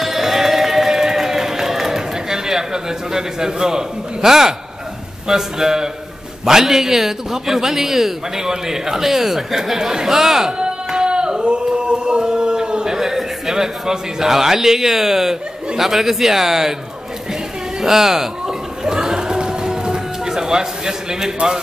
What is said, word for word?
Secondly, after the children is abroad. Ha. First the. Balik je, tu couple balik je. Money only. Balik je. Ha. Never first is. Balik je. Tak payah kesian. Ha. It's a wash, just leave it all.